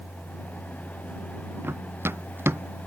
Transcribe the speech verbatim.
(no speech)